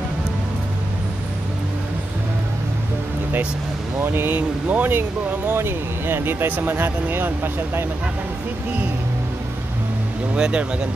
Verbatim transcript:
Dito tayo sa good morning, good morning, good morning. Yan, dito tayo sa Manhattan ngayon. Pasyal tayo Manhattan City. Yung weather maganda.